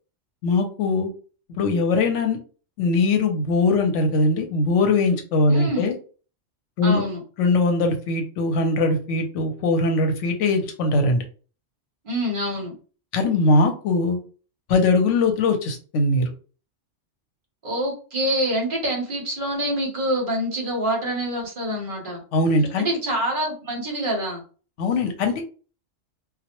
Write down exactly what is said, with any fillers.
మాకు ఇప్పుడు ఎవరైనా నీరు బోర్ అంటారు కదండీ! బోర్ హ్మ్. వేయించుకోవాలంటే రెండు అవును. రెండు వందల ఫీటు, వంద ఫీటు, నాలుగు వందల ఫీటే ఏయించుకుంటారండి. హ్మ్. అవును. కానీ మాకు పది అడుగుల లోతులో వచ్చేస్తదండి నీరు. ఓకే. అంటే పది ఫీట్స్‌లోనే మీకు మంచిగా వాటర్ అనేవి వస్తదనమాట. అవునండి. అంటే అంటే ఇది చాలా మంచిది గదా! అవునండి. అంటే